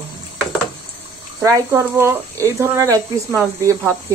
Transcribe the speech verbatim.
try করব এই ধরনের এক পিস মাছ দিয়ে ভাত